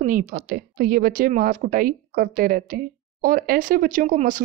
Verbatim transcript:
नहीं पाते, तो ये बच्चे मार कुटाई करते रहते हैं। और ऐसे बच्चों को मसरूफ़